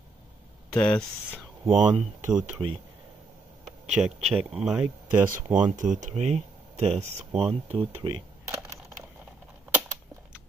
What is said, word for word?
Test one two three. Check check mic. Test one two three. Test one two three.